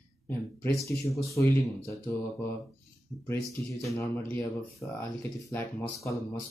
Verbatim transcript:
Breast टिस्यूको swelling हुन्छ। त्यो अब ब्रेस्ट टिस्यू चाहिँ नर्मली अब अलिकति फ्ल्याट मस्कल मस्कुलर